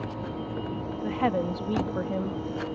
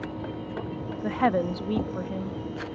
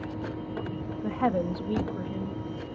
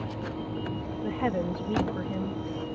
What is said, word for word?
The heavens weep for him.